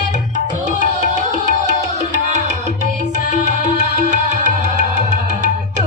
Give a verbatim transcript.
(no speech)